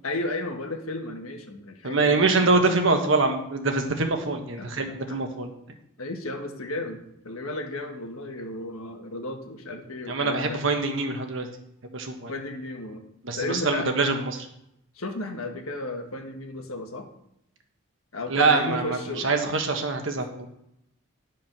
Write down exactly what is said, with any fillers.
ايوه ايوه بقول لك فيلم انيميشن. ما انيميشن ده وده فيلم اطفال، ده ده فيلم اطفال يعني، تخيل ده فيلم اطفال. ايش يا بس جامد، خلي بالك جامد والله، وايراداته ومش عارف ايه. يا انا بحب فايندينج نيمو لحد دلوقتي، بحب اشوفه فايندينج نيمو، بس النسخه المدبلجه بالمصري. شفنا احنا قبل كده فايندينج نيمو ده سوا صح؟ لا ما مش عايز اخش عشان هتزعل.